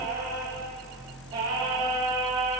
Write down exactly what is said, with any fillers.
(no speech)